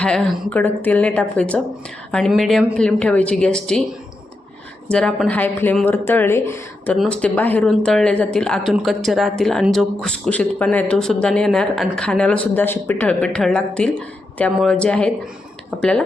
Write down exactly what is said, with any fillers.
कडक तेल नाही टाकायचं आणि मीडियम फ्लेम ठेवायची गॅसची. जर आपण हाय फ्लेमवर तळले तर नुसते बाहेरून तळले जातील, आतून कच्चे राहतील आणि जो खुसखुशीतपणा आहे तो सुद्धा नाही येणार आणि खाण्याला सुद्धा असे पिठळ पिठळ लागतील. त्यामुळे जे आहेत आपल्याला